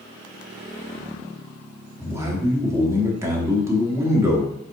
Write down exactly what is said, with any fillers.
Why were you holding the candle to the window?